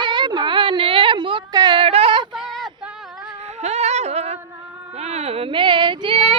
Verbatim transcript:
મને મુકડો મેજી